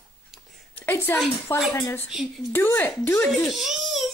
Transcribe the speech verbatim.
It's um, flower pandas. Do it, do it, do it.